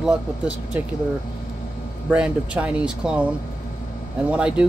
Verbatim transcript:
luck with this particular brand of Chinese clone. And when I do